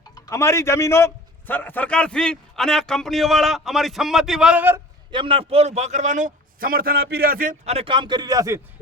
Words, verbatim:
અમારી જમીનો સરકારશ્રી અને આ કંપનીઓવાળા અમારી સંમતિ વગર એમના પોલ ઊભા કરવાનું સમર્થન આપી રહ્યા છે અને કામ કરી રહ્યા છે।